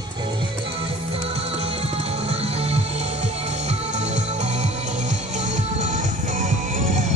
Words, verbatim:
(no speech)